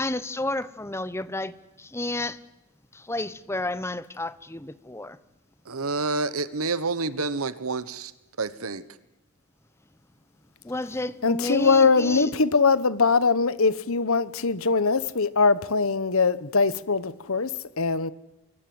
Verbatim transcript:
kind of sort of familiar, but I can't place where I might have talked to you before. Uh, it may have only been like once, I think. Was it And to maybe? Our new people at the bottom, if you want to join us, we are playing uh, Dice World, of course, and